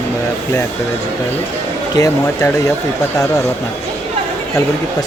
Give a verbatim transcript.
play ಆಗ್ತದೆ ಚಿತ್ರದಲ್ಲಿ K ಮೂವತ್ತೆರಡು ಎಫ್ ಇಪ್ಪತ್ತಾರು ಅರವತ್ತ್ನಾಲ್ಕು ಕಲಬುರಗಿ ಫಸ್ಟ್